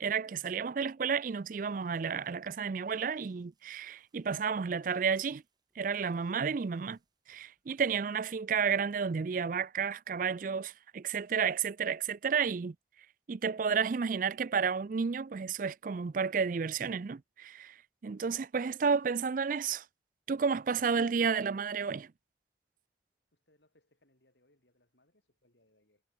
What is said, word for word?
era que salíamos de la escuela y nos íbamos a la, a la casa de mi abuela y, y pasábamos la tarde allí. Era la mamá de mi mamá. Y tenían una finca grande donde había vacas, caballos, etcétera, etcétera, etcétera. Y, y te podrás imaginar que para un niño, pues eso es como un parque de diversiones, ¿no? Entonces, pues he estado pensando en eso. ¿Tú cómo has pasado el Día de la Madre hoy? ¿Ustedes lo festejan el día de hoy, el Día de las Madres, o fue el día de ayer?